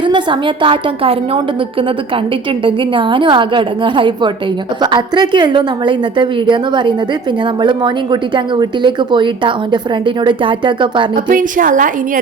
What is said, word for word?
എന്ന സമയത്ത് ആറ്റം കരഞ്ഞോണ്ട് നിൽക്കുന്നത് കണ്ടിട്ടുണ്ടെങ്കിൽ ഞാനും ആകെ അടങ്ങാറായി പോട്ടേനു. അപ്പൊ അത്രയൊക്കെ ഉള്ളൂ നമ്മളെ ഇന്നത്തെ വീഡിയോ എന്ന് പറയുന്നത്. പിന്നെ നമ്മൾ മോർണിംഗ് കൂട്ടിയിട്ട് അങ്ങ് വീട്ടിലേക്ക് പോയിട്ടാ അവന്റെ ഫ്രണ്ടിനോട് ടാറ്റ ഒക്കെ പറഞ്ഞിട്ട് ഇൻഷാ അല്ലാഹ് ഇനി